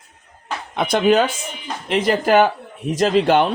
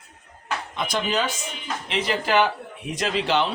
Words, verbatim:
আচ্ছা ভিউয়ার্স, এই যে একটা হিজাবি গাউন,